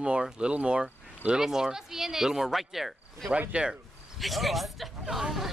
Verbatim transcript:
More, little more, little more, little more, right there, right there. Oh,